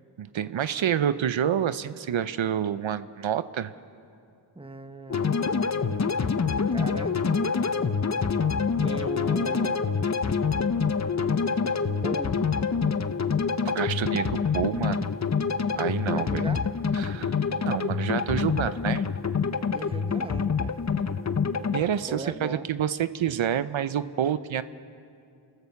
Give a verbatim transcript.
Enten mas teve outro jogo, assim, que você gastou uma nota? Hum. Gastou dinheiro com boa, mano. Aí não, velho. Não, mano, já tô julgando, né? Dinheiro é seu, você faz o que você quiser, mas o Paul tinha